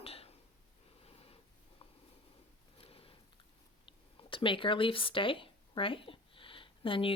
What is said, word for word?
to make our leaf stay, right? Then you